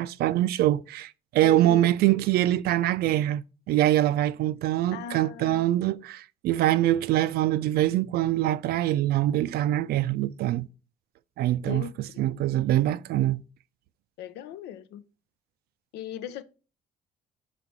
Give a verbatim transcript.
participar de um show. É o momento em que ele está na guerra. E aí ela vai contando, Ah, cantando e vai meio que levando de vez em quando lá para ele, lá onde ele está na guerra, lutando. Aí então fica assim uma entendi. coisa bem bacana. Legal mesmo. E deixa eu